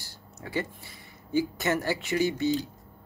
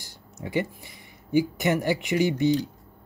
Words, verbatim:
okay, it can actually be